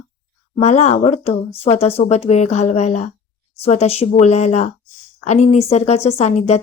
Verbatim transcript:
मला आवडतं स्वतःसोबत वेळ घालवायला, स्वतःशी बोलायला आणि निसर्गाच्या सानिध्यात